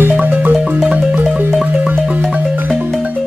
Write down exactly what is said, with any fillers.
(no speech)